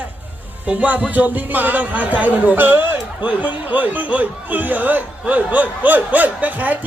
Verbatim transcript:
ผมว่าผู้ชมที่นี่ไม่ต้องคาใจเหมือนผมเฮ้ยเฮ้ยมึงเฮ้ยเฮ้ยเฮ้ยเฮ้ยเฮ้ยเฮ้ยเฮ้ยเฮ้ยแม่แขน